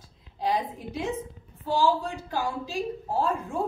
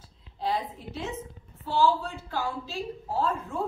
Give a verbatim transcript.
as it is forward counting or rotating.